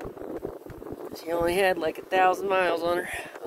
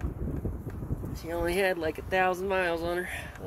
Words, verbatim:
She only had like a thousand miles on her.